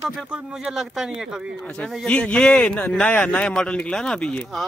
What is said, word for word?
तो बिल्कुल मुझे लगता नहीं है कभी। अच्छा, ये ये नया नया मॉडल निकला है ना अभी ये।